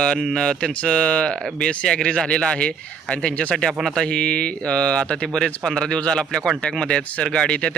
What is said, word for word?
त्यांचं बी S C agri झालेलं आहे आणि त्यांच्यासाठी आपण आता ही आता ते बरेच पंधरा दिवस झाला आपल्या कॉन्टॅक्टमध्ये आहेत. सर गाडी त्या